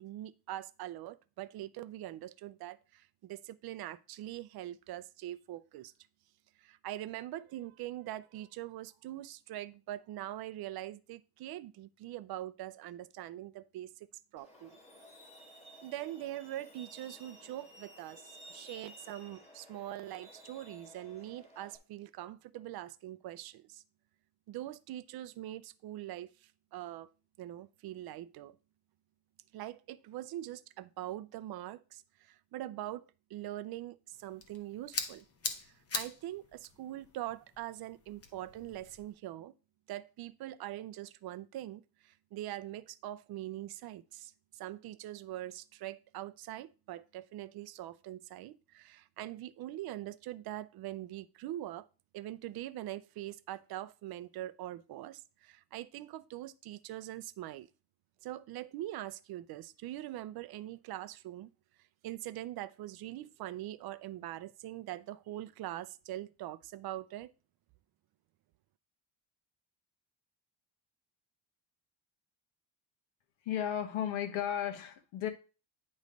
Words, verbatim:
me, us alert, but later we understood that discipline actually helped us stay focused. I remember thinking that teacher was too strict, but now I realize they care deeply about us understanding the basics properly. Then there were teachers who joked with us, shared some small life stories, and made us feel comfortable asking questions. Those teachers made school life, uh, you know, feel lighter. Like it wasn't just about the marks, but about learning something useful. I think a school taught us an important lesson here that people aren't just one thing, they are mix of many sides. Some teachers were strict outside but definitely soft inside, and we only understood that when we grew up. Even today when I face a tough mentor or boss, I think of those teachers and smile. So let me ask you this. Do you remember any classroom incident that was really funny or embarrassing that the whole class still talks about it? Yeah, oh my god. The